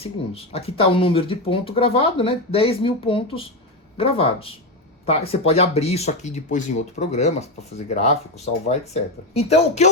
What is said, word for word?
segundos. Aqui está o número de ponto gravado, né? dez mil pontos gravados. Tá? Você pode abrir isso aqui depois em outro programa, para fazer gráfico, salvar, etcétera. Então, o que eu